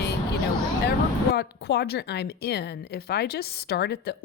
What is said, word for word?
You know, whatever quad- quadrant I'm in, if I just start at the